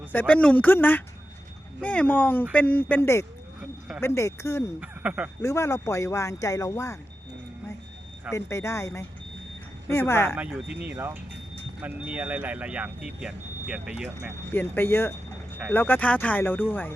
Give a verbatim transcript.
แต่เป็นหนุ่มขึ้นนะแม่มองเป็นเป็นเด็กเป็นเด็กขึ้นหรือว่าเราปล่อยวางใจเราว่างไหมเป็นไปได้ไหมแม่ว่ามาอยู่ที่นี่แล้วมันมีอะไรหลายๆอย่างที่เปลี่ยนเปลี่ยนไปเยอะแม่เปลี่ยนไปเยอะแล้วก็ท้าทายเราด้วย